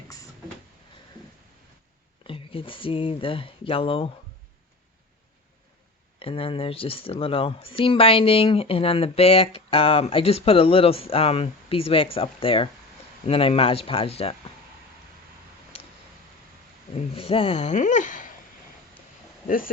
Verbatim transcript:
You can see the yellow. And then there's just a little seam binding. And on the back, um, I just put a little um, beeswax up there. And then I Mod Podged it. And then this